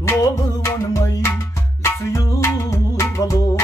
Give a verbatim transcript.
Love one way, it's you,